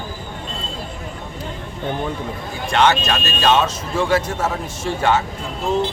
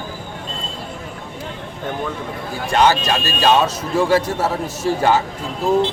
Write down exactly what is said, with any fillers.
যাক, যাদের যাওয়ার সুযোগ আছে তারা নিশ্চয়ই যাক, কিন্তু